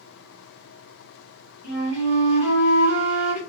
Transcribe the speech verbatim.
(no speech)